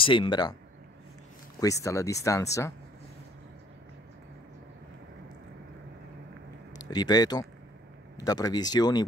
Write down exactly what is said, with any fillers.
Sembra questa la distanza, ripeto, da previsioni